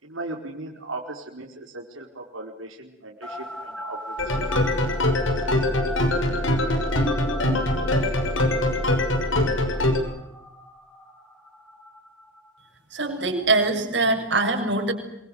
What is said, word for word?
In my opinion, office remains essential for collaboration, mentorship, and organizational Something else that I have noticed